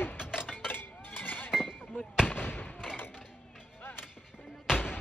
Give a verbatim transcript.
Một